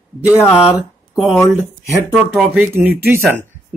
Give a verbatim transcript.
They are called heterotrophic nutrition.